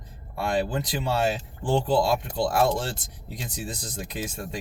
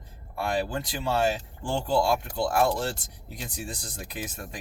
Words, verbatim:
I went to my local optical outlets. You can see this is the case that they